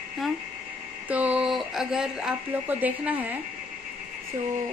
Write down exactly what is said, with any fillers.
हाँ, तो अगर आप लोग को देखना है तो